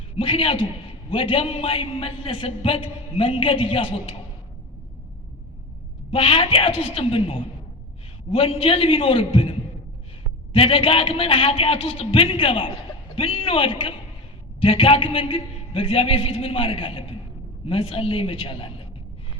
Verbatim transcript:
ምክንያቱም ወደማይመለስበት መንገድ እያስወጣው። በኃጢአት ውስጥም ብንሆን ወንጀል ቢኖርብንም ተደጋግመን ኃጢአት ውስጥ ብንገባ ብንወድቅም ደጋግመን ግን በእግዚአብሔር ፊት ምን ማድረግ አለብን? መጸለይ መቻል አለብን።